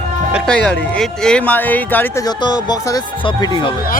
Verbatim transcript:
একটাই গাড়ি, এই এই গাড়িতে যত বক্স আছে সব ফিটিং হবে।